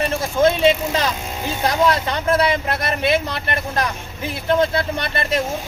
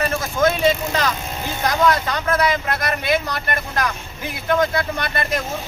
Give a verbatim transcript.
ఒక సోయి లేకుండా నీ సభ సాంప్రదాయం ప్రకారం ఏం మాట్లాడకుండా నీ ఇష్టం వచ్చినట్టు మాట్లాడితే ఊరు